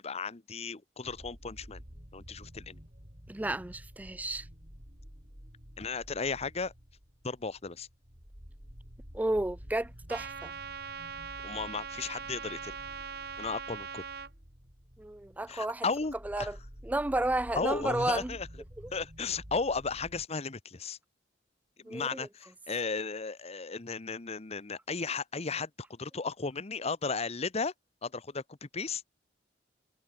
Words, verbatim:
بقى عندي قدره وان بانش مان، لو انت شفت الانمي. لا ما شفتهاش. ان انا اقتل اي حاجه ضربه واحده بس، اوه بجد تحفة. وما ما فيش حد يقدر يقتلني، انا اقوى من الكل. مم، اقوى واحد في او كوكب الارض، نمبر واحد، او نمبر وان. او ابقى حاجه اسمها ليميتلس، بمعنى ليميتلس. آه، آه، ان ان ان ان إن اي ح- اي حد قدرته اقوى مني اقدر اقلدها، اقدر اخدها كوبي بيست